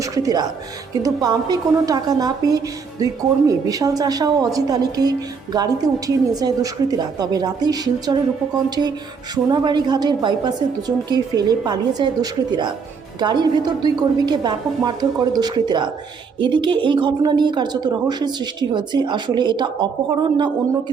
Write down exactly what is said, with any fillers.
দুষ্কৃতীরা। কিন্তু পাম্পে কোনো টাকা না পেয়ে দুই কর্মী বিশাল চাষা ও অজিত আলীকে গাড়িতে উঠিয়ে নিয়ে যায় দুষ্কৃতীরা। তবে রাতেই শিলচরের উপকণ্ঠে সোনাবাড়ি ঘাটের বাইপাসে দুজনকে ফেলে পালিয়ে যায় দুষ্কৃতীরা। গাড়ির ভেতর দুই কর্মীকে ব্যাপক মারধর করে দুষ্কৃতীরা। এদিকে এই ঘটনা নিয়ে কার্যত রহস্যের সৃষ্টি হয়েছে। আসলে এটা অপহরণ না অন্য